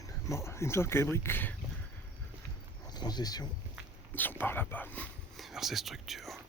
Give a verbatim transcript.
Bon, il me semble que les briques en transition sont par là-bas, vers ces structures.